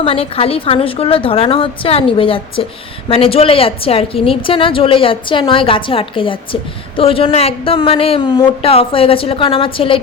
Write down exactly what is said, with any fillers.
মানে খালি ফানুসগুলো ধরানো হচ্ছে আর নিভে যাচ্ছে, মানে জ্বলে যাচ্ছে আর কি, নিভছে না জ্বলে যাচ্ছে, আর নয় গাছে আটকে যাচ্ছে। তো ওই জন্য একদম মানে মোডটা অফ হয়ে গেছিলো, কারণ আমার ছেলে